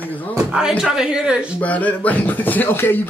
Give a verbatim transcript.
I ain't trying to hear that shit. But, but, but, okay, you